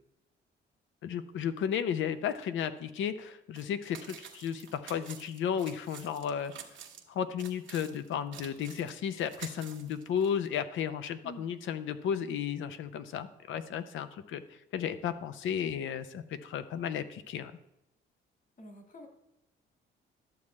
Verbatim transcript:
Je je connais, mais j'y avais pas très bien appliqué. Je sais que c'est le truc qu'utilisent aussi parfois les étudiants où ils font genre, heu, trente minutes, heu, de par exemple de d'exercice et après cinq minutes de pause et après ils enchaînent trente minutes, cinq minutes de pause et ils enchaînent comme ça. Et ouais, c'est vrai que c'est un truc, heu, auquel j'avais pas pensé et heu, ça peut être, heu, pas mal à appliquer, ouais. Alors après